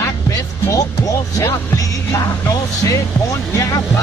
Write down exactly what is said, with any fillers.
Macbeth, Coco, Chablis, no sé, coña.